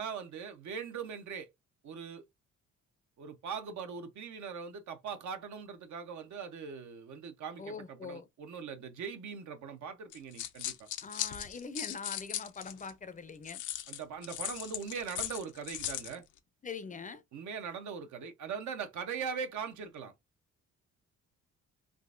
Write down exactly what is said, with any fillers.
வந்து வேண்டும் என்றே ஒரு ஒரு பாகுபாடு ஒரு பிரிவினரை வந்து தப்பா காட்டணும்ன்றதுக்காக வந்து அது வந்து காமிக்கப்பட்ட படம் ஒன்றும் இல்லை. இந்த ஜெய் பீம்ன்ற படம் பார்த்துருப்பீங்க நீங்க கண்டிப்பா. இல்லைங்க, நான் அதிகமா படம் பார்க்கறது இல்லைங்க. அந்த அந்த படம் வந்து உண்மையா நடந்த ஒரு கதைக்கு தாங்க. சரிங்க, உண்மையா நடந்த ஒரு கதை. அதை வந்து அந்த கதையாவே காமிச்சிருக்கலாம்.